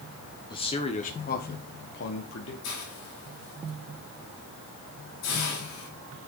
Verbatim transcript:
a serious prophet, pun predicted.